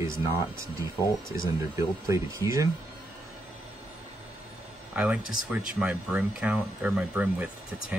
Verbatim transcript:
is not default is under build plate adhesion. I like to switch my brim count or my brim width to ten.